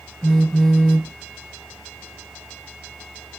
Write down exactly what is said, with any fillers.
(no speech)